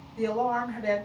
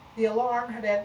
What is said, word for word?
The alarm had